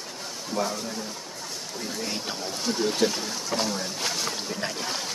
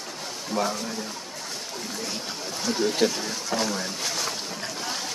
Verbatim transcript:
Vào đây nha. Nó rửa chân không rồi.